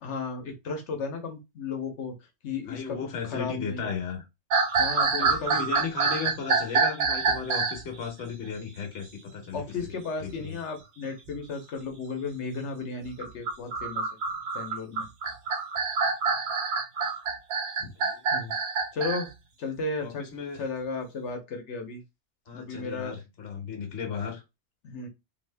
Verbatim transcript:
हाँ, एक ट्रस्ट होता है ना कम लोगों को कि भाई इसका वो कुछ फैसिलिटी खराब नहीं देता है। है यार। हाँ, तो जैसे कभी बिरयानी खाने के बाद पता चलेगा कि भाई तुम्हारे ऑफिस के पास वाली बिरयानी है कैसी, पता चले ऑफिस किसी के को पास की नहीं है, देखिए। आप नेट पे भी सर्च कर लो, गूगल पे मेघना बिरयानी करके बहुत फेमस है बैंगलोर में। सही है। हाँ, चलो चलते हैं। अच्छा ऑफिस में। अच्छा लगा आपसे बात करके। अभी हाँ अभी चल मेरा यार, थोड़ा हम भी निकले बाहर। हम्म,